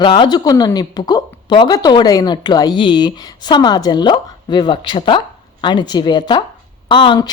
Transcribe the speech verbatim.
రాజుకున్న నిప్పుకు పొగ తోడైనట్లు అయ్యి సమాజంలో వివక్షత, అణిచివేత, ఆంక్ష